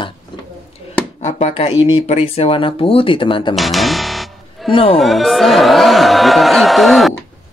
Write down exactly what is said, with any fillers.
Apakah ini perisai warna putih, teman-teman? No, salah, bukan itu.